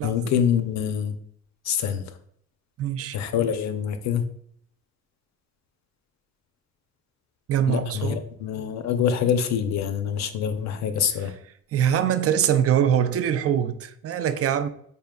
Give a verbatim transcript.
ممكن آه، استنى. ماشي هحاول ماشي. اجمع كده. جمع لا، ما هي بسرعة. ما اكبر حاجة الفيل، يعني انا مش مجمع حاجة الصراحة. يا عم انت لسه مجاوبها، قلت لي الحوت، مالك يا عم؟